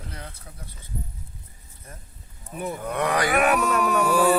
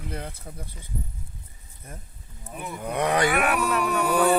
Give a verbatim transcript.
Lihat kanjak sus. Ya. Oh, iya, menang menang.